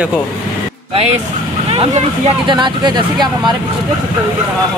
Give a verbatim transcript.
देखो गाइस, हम सभी सिया किचन आ चुके हैं। जैसे कि आप हमारे पीछे देख सकते हो, ये रहा